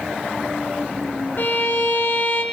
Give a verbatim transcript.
(no speech)